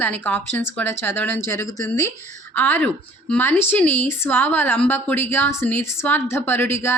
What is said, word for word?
దానికి ఆప్షన్స్ కూడా చదవడం జరుగుతుంది. ఆరు, మనిషిని స్వావలంబకుడిగా, నిస్వార్థపరుడిగా,